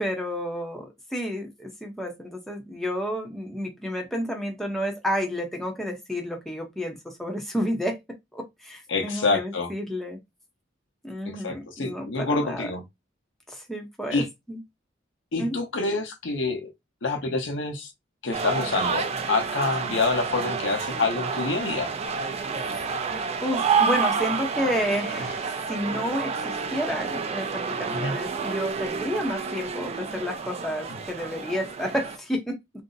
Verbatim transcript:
Pero sí, sí, pues, entonces yo, mi primer pensamiento no es: "Ay, le tengo que decir lo que yo pienso sobre su video, tengo que Exacto, decirle". Ujú, exacto. Sí, no, de para acuerdo nada. contigo. Sí, ¿Y pues, y ujú. tú crees que las aplicaciones que estás usando ha cambiado la forma en que haces algo en tu día a día? Uf, bueno, siento que si no existieran las aplicaciones, yo tendría más tiempo de hacer las cosas que debería estar haciendo.